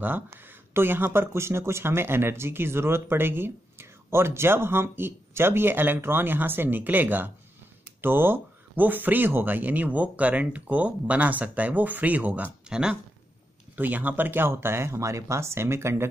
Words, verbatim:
तो यहाँ पर कुछ न कुछ हमें एनर्जी की ज़रूरत पड़ेगी, और जब हम जब ये इलेक्ट्रॉन यहाँ से निकलेगा तो वो फ्री होगा, यानी वो करंट को बना सकता है, वो फ्री होगा, है ना। तो यहाँ पर क्या होता है, हमारे पास सेमीकंडक्टर